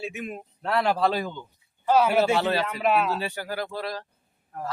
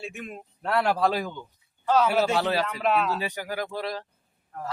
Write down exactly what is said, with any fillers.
দিমু না না ভালোই হবো, ভালোই আছে কিন্তু নেশা করার পরে